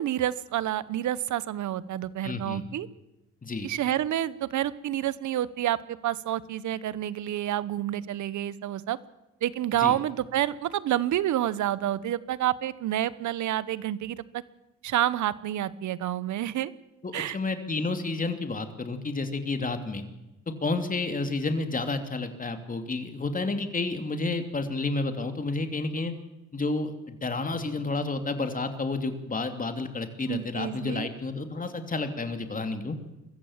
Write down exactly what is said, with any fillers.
नीरस वाला नीरस-सा समय होता है दोपहर हुँ, हुँ, गाँव की। हुँ। कि जी। शहर में दोपहर उतनी नीरस नहीं होती, आपके पास सौ चीज़ें करने के लिए, आप घूमने चले गए, ये सब वो सब। लेकिन गाँव जी। में दोपहर मतलब लंबी भी बहुत ज़्यादा होती है, जब तक आप एक नैप ना लें आधे एक घंटे की, तब तक शाम हाथ नहीं आती है गाँव में। तो अच्छा मैं तीनों सीज़न की बात करूँ कि जैसे कि रात में, तो कौन से अ, सीज़न में ज़्यादा अच्छा लगता है आपको? कि होता है ना कि कई मुझे पर्सनली मैं बताऊँ तो मुझे कहीं न कहीं जो डरावना सीज़न थोड़ा-सा होता है बरसात का वो जो बा बादल कड़कती रहते हैं, जी, रात में जो जी। लाइटिंग होती है, वो थोड़ा-सा अच्छा लगता है मुझे पता नहीं क्यों?